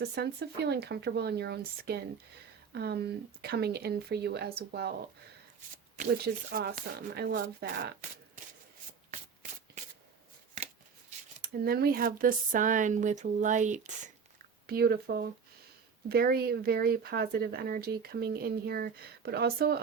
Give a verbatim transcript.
the sense of feeling comfortable in your own skin um, coming in for you as well, which is awesome. I love that. And then we have the sun with light. Beautiful. Very, very positive energy coming in here, but also